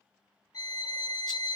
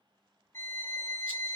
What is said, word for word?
(no speech)